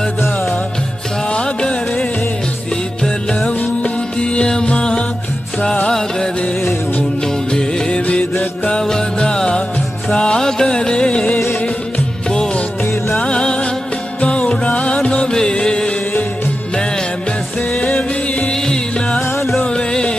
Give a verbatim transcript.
सागरे शीतलौद्यमा सागरे उनु विविध कवदा सागरे कोकिला कौड़ानवे